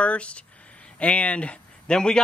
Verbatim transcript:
first, and then we got